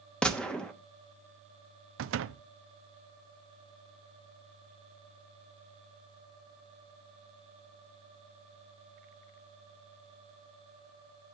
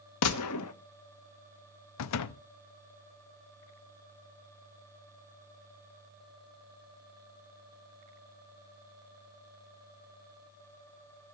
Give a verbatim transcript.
(no speech)